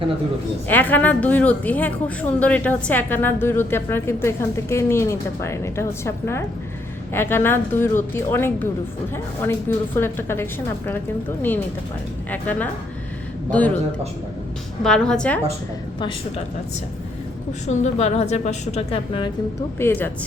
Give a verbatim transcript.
এক আনা দুই রতি, হ্যাঁ খুব সুন্দর। এটা হচ্ছে এক আনা দুই রতি, আপনারা কিন্তু এখান থেকে নিয়ে নিতে পারেন। এটা হচ্ছে আপনার এক আনা দুই রতি, অনেক বিউটিফুল, হ্যাঁ অনেক বিউটিফুল একটা কালেকশন, আপনারা কিন্তু নিয়ে নিতে পারেন। এক আনা দুই রতি বারো হাজার পাঁচশো টাকা। আচ্ছা খুব সুন্দর, বারো হাজার পাঁচশো টাকা আপনারা কিন্তু পেয়ে যাচ্ছেন।